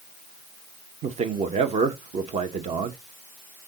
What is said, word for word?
"Nothing whatever," replied the dog.